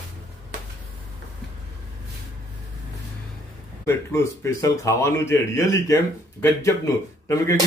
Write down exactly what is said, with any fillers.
એટલું સ્પેશિયલ ખાવાનું છે રિયલી કેમ ગજબનું. તમે